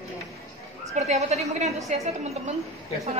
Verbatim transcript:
Seperti apa tadi mungkin antusiasnya teman-teman?